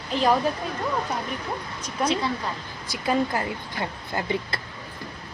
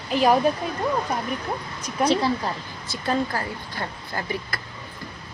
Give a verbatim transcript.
ಯಾವುದಕ್ಕೆ ಇದು fabric chicken chicken curry chicken curry fabric